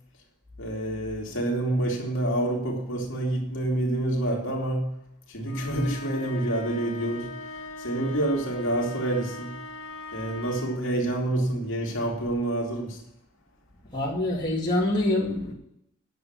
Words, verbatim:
Ee, senenin başında Avrupa Kupası'na gitme ümidimiz vardı ama şimdi küme düşmeyle mücadele ediyoruz. Seni biliyorum, sen Galatasaraylısın. Ee, nasıl, heyecanlı mısın? Yeni şampiyonluğa hazır mısın? Abi heyecanlıyım.